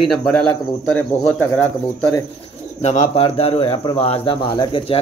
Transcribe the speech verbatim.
number वाला कबूतर है, बहुत तगड़ा कबूतर है, नवा पारदार होया प्रवास का माल है कि